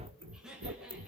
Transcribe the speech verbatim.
(no speech)